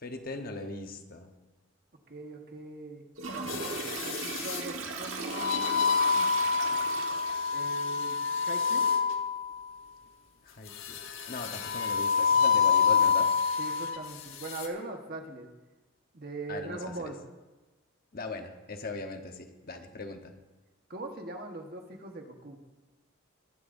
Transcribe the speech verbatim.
Fairy Tail no la he visto. Ok, ok. Esto es como... Eh, Haikyuu. Haikyuu. No, tampoco me lo he visto. Ese es el de voleibol, ¿verdad? Sí, justamente. Bueno, a ver, unos fáciles. De Dragon Ball. Da bueno, ese obviamente sí. Dale, pregunta. ¿Cómo se llaman los dos hijos de Goku?